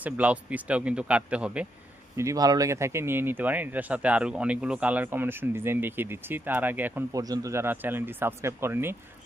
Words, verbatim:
Blouse পিসটাও কিন্তু কাটতে হবে। যদি ভালো লেগে থাকে নিয়ে নিতে পারেন। এটার সাথে আরও অনেকগুলো কালার কম্বিনেশন ডিজাইন দেখিয়ে দিচ্ছি। তার আগে এখন পর্যন্ত যারা চ্যানেলটি সাবস্ক্রাইব করেননি